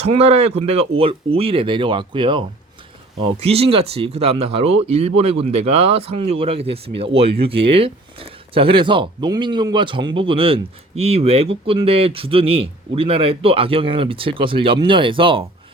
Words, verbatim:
청나라의 군대가 오월 오일에 내려왔고요. 어, 귀신같이 그 다음날 바로 일본의 군대가 상륙을 하게 됐습니다. 오월 육일. 자, 그래서 농민군과 정부군은 이 외국 군대의 주둔이 우리나라에 또 악영향을 미칠 것을 염려해서